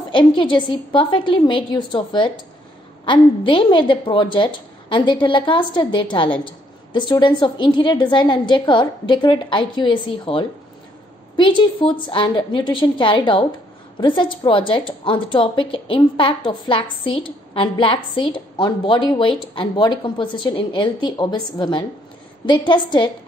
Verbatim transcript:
M K J C perfectly made use of it, and they made the project and they telecasted their talent. The students of Interior Design and Decor decorate I Q A C Hall. P G Foods and Nutrition carried out research project on the topic impact of flaxseed and black seed on body weight and body composition in healthy obese women. They tested